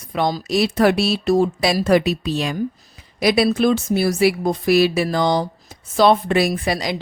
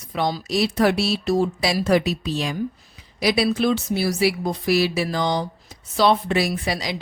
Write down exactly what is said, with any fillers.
from eight thirty to ten thirty p m. It includes music, buffet, dinner, soft drinks, and entertainment.